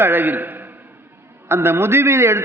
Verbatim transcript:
அழகில் அந்த முதுமையை